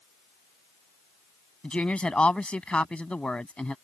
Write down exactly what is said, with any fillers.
The juniors had all received copies of the words and had